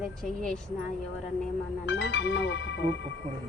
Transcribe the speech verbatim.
చెయ్యి వేసిన ఎవరన్నా ఏమన్నా అన్న ఒప్పుకో